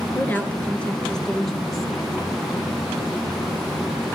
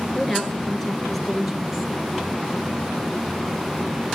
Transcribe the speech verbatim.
No doubt, contact is dangerous.